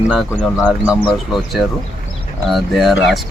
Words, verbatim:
నిన్న కొంచెం లారీ నంబర్స్లో వచ్చారు. They are